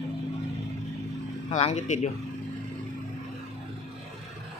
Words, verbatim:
ข้างหลังจะติดอยู่